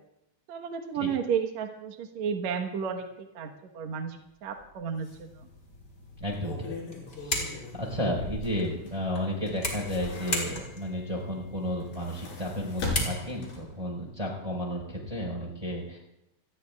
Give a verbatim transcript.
তো আমার কাছে মনে ঠিক। হয় যে এই শ্বাস-প্রশ্বাসের এই ব্যায়ামগুলো অনেকটাই কার্যকর মানসিক চাপ কমানোর জন্য। একদমই ঠিক। আচ্ছা এই যে আ অনেকে দেখা যায় যে মানে যখন কোন মানসিক চাপের মধ্যে থাকেন তখন চাপ কমানোর ক্ষেত্রে অনেকে